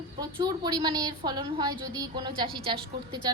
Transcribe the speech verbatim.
প্রচুর পরিমাণে এর ফলন হয় যদি কোনো চাষি চাষ করতে চান।